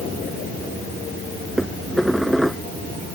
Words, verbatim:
(no speech)